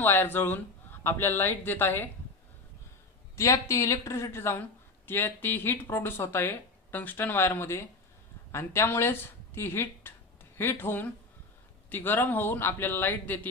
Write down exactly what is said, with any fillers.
Wire जळून आपल्याला light देत आहे, त्यात ती इलेक्ट्रिसिटी जाऊन त्यात ती हीट प्रोड्यूस होत आहे टंगस्टन वायर मध्ये, आणि त्यामुळेच ती हीट हीट होऊन ती गरम होऊन आपल्याला लाईट देते।